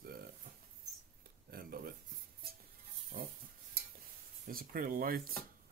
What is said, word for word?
the end of it. Well, it's a pretty light